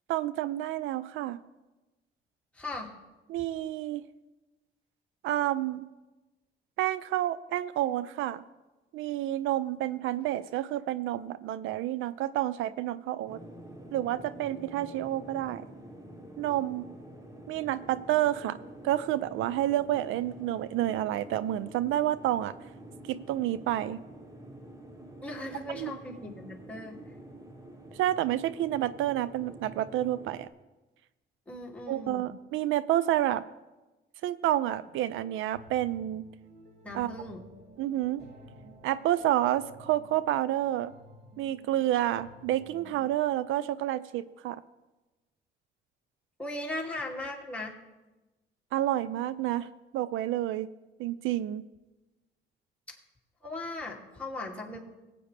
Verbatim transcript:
ตองจำได้แล้วค่ะค่ะมีเอ่มแป้งข้าวแป้งโอ๊ตค่ะมีนมเป็นพลันเบสก็คือเป็นนมแบบนอนเดรี่เนอะก็ต้องใช้เป็นนมข้าวโอ๊ตหรือว่าจะเป็นพิทาชิโอก็ได้นมมีนัทบัตเตอร์ค่ะก็คือแบบว่าให้เลือกว่าอยากได้เนยเนยอะไรแต่เหมือนจำได้ว่าตองอ่ะสกิปตรงนี้ไปถ้าไม่ชอบพีพีนัทบัตเตอร์ใช่แต่ไม่ใช่พีนัทบัตเตอร์นะเป็นนัทบัตเตอร์ทั่วไปอ่ะ อืมอืมเออมีเมเปิลไซรัปซึ่งตองอ่ะเปลี่ยนอันเนี้ยเป็นเอ่อน้ำผึ้งอือหือแอปเปิลซอสโคโค่พาวเดอร์มีเกลือเบกกิ้งพาวเดอร์แล้วก็ช็อกโกแลตชิพค่ะอุ๊ยน่าทานมากนะอร่อยมากนะบอกไว้เลยจริงเพราะว่าความหวานจากเม